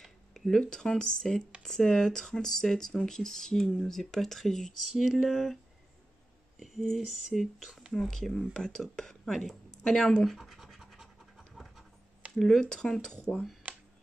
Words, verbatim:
Le trente-sept, euh, trente-sept, donc ici il nous est pas très utile. Et c'est tout. Ok, bon, pas top. Allez, allez, un bon. Le trente-trois.